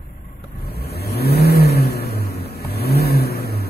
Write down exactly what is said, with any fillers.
(no speech)